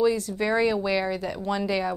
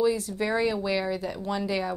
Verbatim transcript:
always very aware that one day I